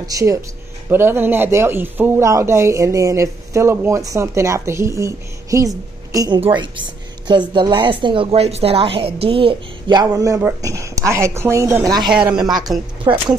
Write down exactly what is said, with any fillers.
chips. But other than that, they'll eat food all day. And then if Philip wants something after he eat, he's eating grapes. Because the last thing of grapes that I had did, y'all remember, I had cleaned them and I had them in my con prep container.